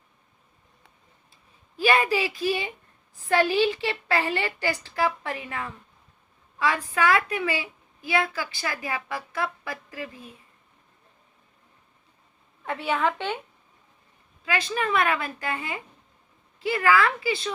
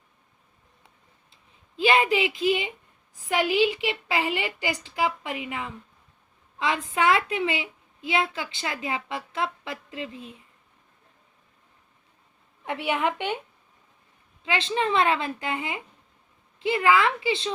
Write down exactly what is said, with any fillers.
यह देखिए सलील के पहले टेस्ट का परिणाम और साथ में यह कक्षाध्यापक का पत्र भी है। अब यहाँ पे प्रश्न हमारा बनता है कि राम किशोर